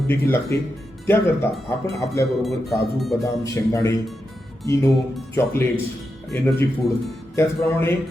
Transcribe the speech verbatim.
देखील लागते. त्याकरता आपण आपल्याबरोबर काजू, बदाम, शेंगदाणे, इनो, चॉकलेट्स, एनर्जी फूड, त्याचप्रमाणे